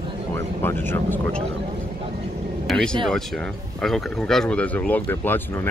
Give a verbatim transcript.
ovaj bungee jump skoči za. Ja mislim da hoće, a? A kako kažemo da je za vlog da je plaćeno,